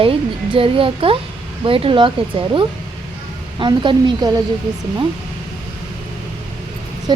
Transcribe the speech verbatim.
జరిగాక బయట లాక్ వేశారు, అందుకని మీకు ఎలా చూపిస్తున్నా. సో